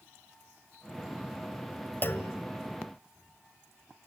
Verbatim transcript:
(no speech)